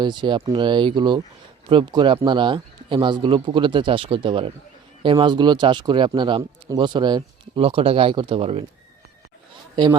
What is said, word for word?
হয়েছে আপনারা এইগুলো প্রয়োগ করে আপনারা এই মাছগুলো পুকুরেতে চাষ করতে পারেন। এই মাছগুলো চাষ করে আপনারা বছরে লক্ষ টাকা আয় করতে পারবেন। এই